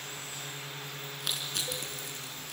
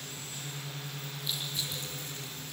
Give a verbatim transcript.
(no speech)